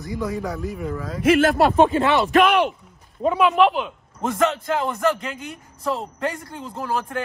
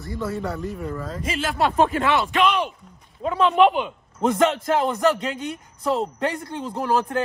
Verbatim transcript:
He know he not leaving, right? He left my fucking house. Go! What am my mother? What's up, chat? What's up, gangy? So basically what's going on today,